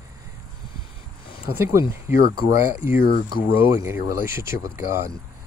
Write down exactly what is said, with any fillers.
I think when you're gra- you're growing in your relationship with God,